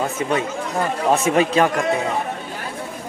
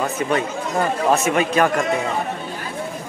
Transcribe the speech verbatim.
आसिफ भाई, आसिफ भाई क्या करते हैं?